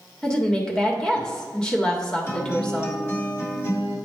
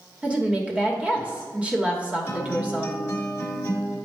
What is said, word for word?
I didn't make a bad guess, and she laughed softly to herself.